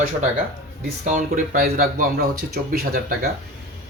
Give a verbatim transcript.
ছয়শো টাকা, ডিসকাউন্ট করে প্রাইস রাখবো আমরা হচ্ছে চব্বিশ হাজার টাকা।